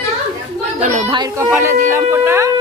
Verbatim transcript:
চলো ভাইয়ের কপালে দিলাম ফোঁটা।